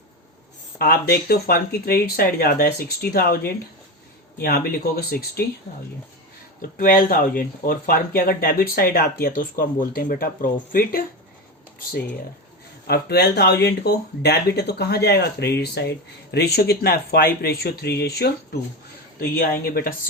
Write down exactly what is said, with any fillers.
आप देखते हो फर्म की क्रेडिट साइड ज़्यादा है सिक्सटी थाउजेंड, यहाँ भी लिखोगे सिक्सटी थाउजेंड तो ट्वेल्व थाउजेंड, और फर्म की अगर डेबिट साइड आती है तो उसको हम बोलते हैं बेटा प्रॉफिट शेयर। अब ट्वेल्व थाउजेंड को डेबिट है तो कहाँ जाएगा क्रेडिट साइड। रेशियो कितना है five ratio three ratio two, तो ये आएंगे बेटा